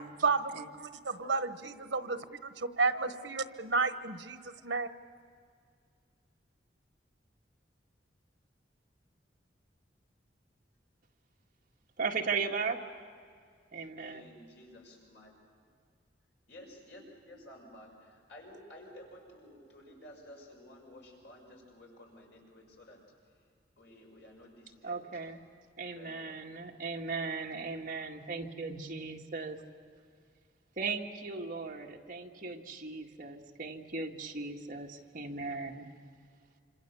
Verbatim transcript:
Father, we plead the blood of Jesus over the spiritual atmosphere tonight in Jesus' name. Prophet, are you back? Amen. In Jesus' name. Yes, yes, yes, I'm back. Are you are you able to, to lead us just in one worship? I want just to work on my network so that we, we are not disturbed. Okay. Amen. Amen. Amen. Thank you, Jesus. Thank you, Lord. Thank you, Jesus. Thank you, Jesus. Amen.